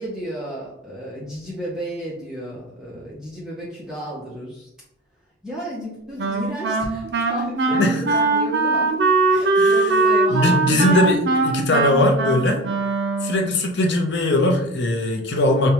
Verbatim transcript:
diyor, e, cici bebeğe diyor, e, cici bebek kilo aldırır. Ya bizim de bir iki tane var böyle. Sürekli sütle cibime yiyorlar e, kilo almak